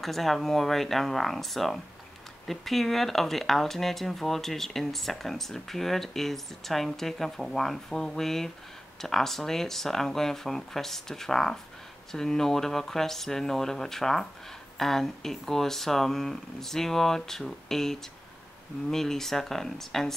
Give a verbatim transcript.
because I have more right than wrong. So the period of the alternating voltage in seconds. So the period is the time taken for one full wave to oscillate. So I'm going from crest to trough, to the node of a crest to the node of a trough, and it goes from zero to eight milliseconds. And